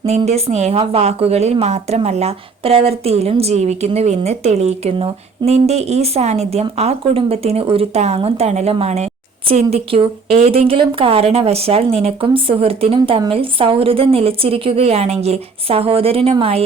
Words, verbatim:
നിന്റെ സ്നേഹം വാക്കുകളിൽ മാത്രമല്ല പ്രവൃത്തിയിലും ജീവിക്കുന്നുവെന്ന് തെളിയിക്കുന്നു. നിന്റെ ഈ സാന്നിധ്യം ആ കുടുംബത്തിന് ഒരു താങ്ങും തണലുമാണ്. ചിന്തിക്കൂ, ഏതെങ്കിലും കാരണവശാൽ നിനക്കും സുഹൃത്തിനും തമ്മിൽ സൗഹൃദം നിലച്ചിരിക്കുകയാണെങ്കിൽ സഹോദരനുമായി